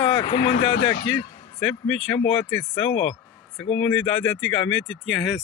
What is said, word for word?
A comunidade aqui sempre me chamou a atenção, ó. Essa comunidade antigamente tinha